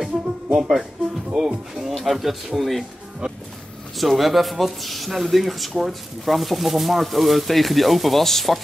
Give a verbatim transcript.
One pack. Oh, I've got only... Zo, we hebben even wat snelle dingen gescoord. We kwamen toch nog een markt tegen die open was. Fuck